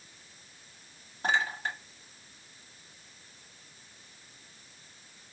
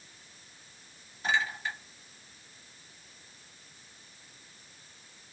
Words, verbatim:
(no speech)